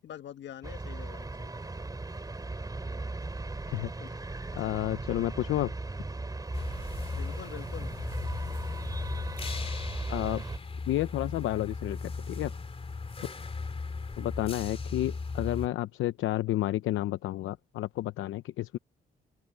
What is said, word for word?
आपके पास बहुत ज्ञान है सही जगह। आ, चलो मैं पूछूं अब। बिल्कुल बिल्कुल। आ, ये थोड़ा सा बायोलॉजी से रिलेटेड है, ठीक है। तो, तो बताना है कि अगर मैं आपसे चार बीमारी के नाम बताऊंगा और आपको बताना है कि इसमें